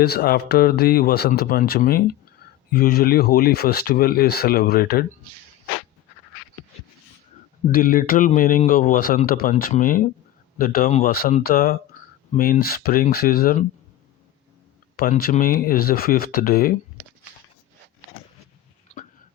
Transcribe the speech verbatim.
Is after the Vasant Panchami, usually Holi festival is celebrated. The literal meaning of Vasanta Panchami, the term Vasanta means spring season. Panchami is the fifth day.